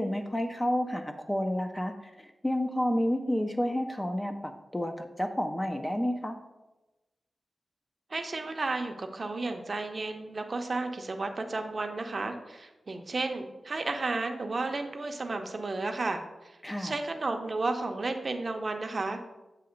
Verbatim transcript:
ไม่ค่อยเข้าหาคนล่ะคะยังพอมีวิธีช่วยให้เขาเนี่ยปรับตัวกับเจ้าของใหม่ได้ไหมคะให้ใช้เวลาอยู่กับเขาอย่างใจเย็นแล้วก็สร้างกิจวัตรประจำวันนะคะอย่างเช่นให้อาหารหรือว่าเล่นด้วยสม่ำเสมอค่ะค่ะใช้ขนมหรือว่าของเล่นเป็นรางวัลนะคะ